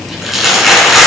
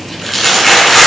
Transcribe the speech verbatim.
(no speech)